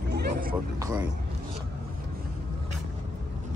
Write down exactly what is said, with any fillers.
Motherfucker clean.